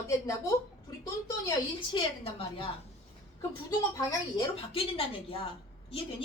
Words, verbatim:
어디에 된다고? 둘이 똔똔이야 일치해야 된단 말이야. 그럼 부동원 방향이 얘로 바뀌어야 된다는 얘기야. 이해되니?